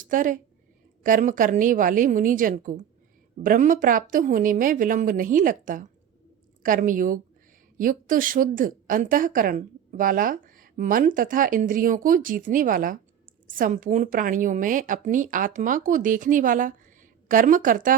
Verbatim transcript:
स्तर है। कर्म करने वाले मुनिजन को ब्रह्म प्राप्त होने में विलंब नहीं लगता। कर्मयोग युक्त शुद्ध अंतःकरण वाला मन तथा इंद्रियों को जीतने वाला, संपूर्ण प्राणियों में अपनी आत्मा को देखने वाला कर्म करता